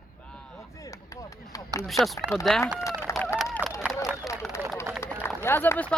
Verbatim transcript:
Він зараз впаде. Я забезпечу.